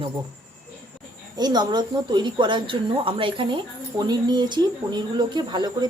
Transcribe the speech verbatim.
নেব। এই নবরত্ন তৈরি করার জন্য আমরা এখানে পনির নিয়েছি। পনিরগুলোকে ভালো করে